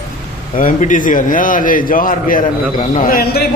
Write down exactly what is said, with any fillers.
MPTC గారు Jawahar BR Ambedkar అన్న